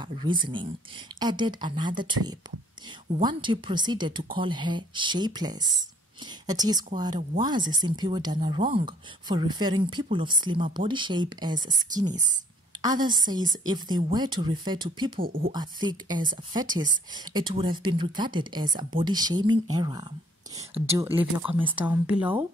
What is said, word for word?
reasoning, added another tip. One tip proceeded to call her shapeless. A T-Squad was Simphiwe Dana wrong for referring people of slimmer body shape as skinnies. Others says if they were to refer to people who are thick as fatties, it would have been regarded as a body shaming error. Do leave your comments down below.